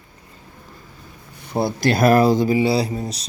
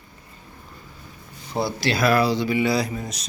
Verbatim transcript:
ഫാത്തിഹ. അഊദു ബില്ലാഹി മിനശ്